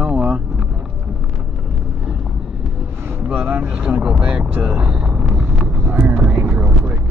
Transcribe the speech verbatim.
Oh, uh, but I'm just going to go back to Iron Range real quick.